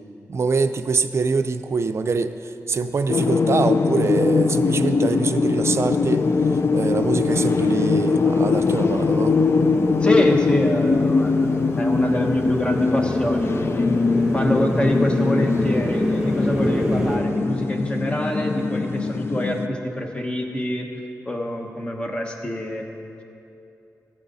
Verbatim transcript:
momenti, questi periodi in cui magari sei un po' in difficoltà oppure semplicemente hai bisogno di rilassarti, eh, la musica è sempre lì a darti una mano, no? Sì, sì, è una delle mie più grandi passioni, quindi parlo con te di questo volentieri. Di cosa volevi parlare? Di musica in generale, di quelli che sono i tuoi artisti preferiti, o come vorresti